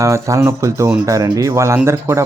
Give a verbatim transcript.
తలనొప్పులతో ఉంటారండి. వాళ్ళందరికీ కూడా